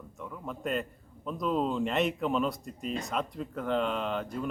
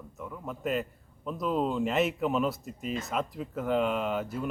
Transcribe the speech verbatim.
ಅಂಥವ್ರು. ಮತ್ತು ಒಂದು ನ್ಯಾಯಿಕ ಮನೋಸ್ಥಿತಿ, ಸಾತ್ವಿಕ ಜೀವನ